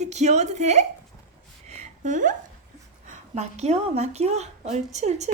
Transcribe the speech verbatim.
귀여워도 돼? 응? 막 귀여워, 막 귀여워. 옳지, 옳지.